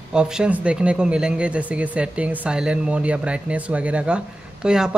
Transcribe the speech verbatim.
Options देखने को मिलेंगे, जैसे कि सेटिंग, साइलेंट मोड या ब्राइटनेस वगैरह का। तो यहाँ पर